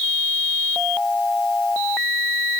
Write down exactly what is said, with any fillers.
(no speech)